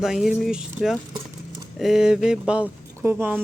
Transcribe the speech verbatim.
yirmi üç lira ee, ve bal kovam